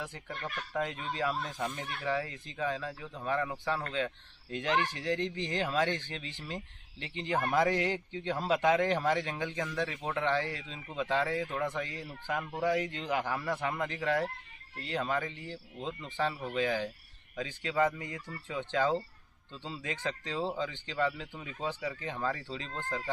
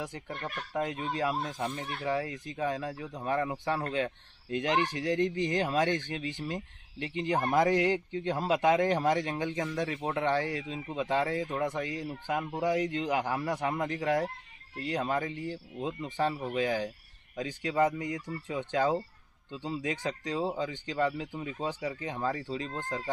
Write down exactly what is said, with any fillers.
दस एकड़ का पट्टा है जो भी आमने सामने दिख रहा है, इसी का है ना जो तो हमारा नुकसान हो गया। एजारी सिजारी भी है हमारे इसके बीच में, लेकिन ये हमारे है क्योंकि हम बता रहे हैं, हमारे जंगल के अंदर रिपोर्टर आए हैं तो इनको बता रहे हैं थोड़ा सा ये नुकसान पूरा है जो आमना सामना दिख रहा है, तो ये हमारे लिए बहुत नुकसान हो गया है। और इसके बाद में ये तुम चाहो तो तुम देख सकते हो और इसके बाद में तुम रिक्वेस्ट करके हमारी थोड़ी बहुत सरकार